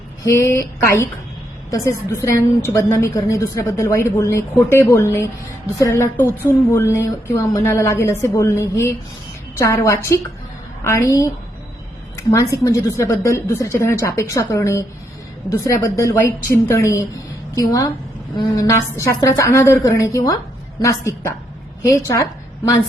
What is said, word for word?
हे कायिक, तसेच दुसऱ्यांची बदनामी करणे, दुसऱ्याबद्दल वाईट बोलणे, खोटे बोलणे, दुसऱ्याला टोचून बोलणे किंवा मनाला लागेल असे बोलणे, हे चार वाचिक. आणि मानसिक म्हणजे दुसऱ्याबद्दल दुसऱ्याच्या धनाची अपेक्षा करणे, दुसऱ्याबद्दल वाईट चिंतणे किंवा शास्त्राचा अनादर करणे किंवा नास्तिकता, हे चार मानसिक.